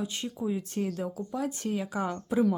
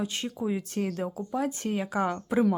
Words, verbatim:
очікую цієї деокупації, яка примає.